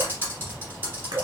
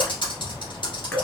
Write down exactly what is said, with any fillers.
(no speech)